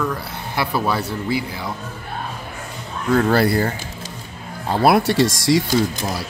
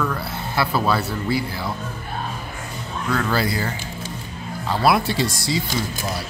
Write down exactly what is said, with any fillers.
Hefeweizen wheat ale brewed right here. I wanted to get seafood, but